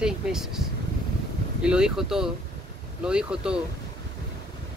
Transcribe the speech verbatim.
Seis meses. Y lo dijo todo, lo dijo todo.